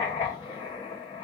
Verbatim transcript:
(no speech)